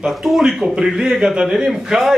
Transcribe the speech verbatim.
Pa toliko prilega, da ne vem kaj.